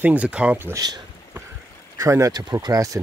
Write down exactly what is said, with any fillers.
things accomplished. Try not to procrastinate.